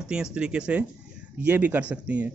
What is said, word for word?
सकती हैं इस तरीके से, ये भी कर सकती हैं।